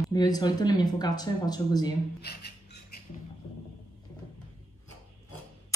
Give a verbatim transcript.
Io di solito le mie focacce le faccio così.